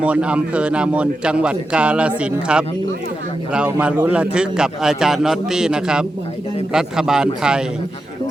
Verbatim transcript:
มนอำเภอนามนจังหวัดกาฬสินธุ์ครับเรามาลุ้นระทึกกับอาจารย์น็อตตี้นะครับรัฐบาลไทย